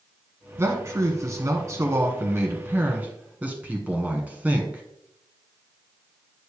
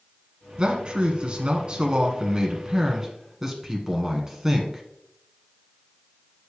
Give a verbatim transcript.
That truth is not so often made apparent as people might think.